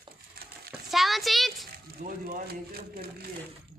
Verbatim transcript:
Seven six दो दीवार एक तरफ कर दी है।